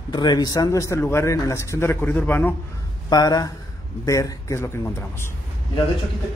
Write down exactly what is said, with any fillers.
revisando este lugar en, en la sección de recorrido urbano para ver qué es lo que encontramos. Mira, de hecho aquí te